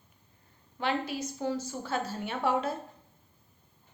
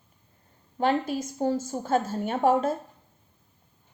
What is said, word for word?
one teaspoon सूखा धनिया powder,